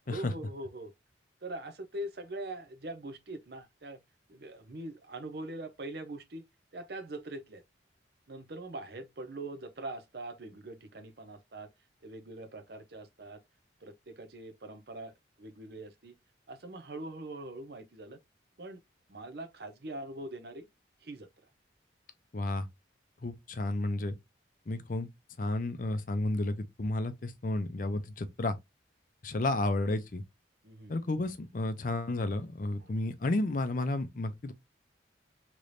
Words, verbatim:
हो, हो, हो, हो. तर असं ते सगळ्या ज्या गोष्टी आहेत ना, त्या अ, मी अनुभवलेल्या पहिल्या गोष्टी त्या त्याच जत्रेतल्या आहेत. नंतर मग बाहेर पडलो, जत्रा असतात, वेगवेगळ्या ठिकाणी पण असतात. ते वेगवेगळ्या प्रकारच्या असतात. प्रत्येकाची परंपरा वेगवेगळी असते. असं मग हळू-हळू, हळू-हळू माहिती झालं. पण मला खाजगी अनुभव देणारी ही जत्रा. वाह! खूप छान. म्हणजे तुम्ही खूप छान अ, सांगून दिलं, की तुम्हाला ते सण यावं ती जत्रा कशाला आवडायची. हं, हं. तर खूपच अ, छान झालं. अ, तुम्ही आणि मला मला नक्की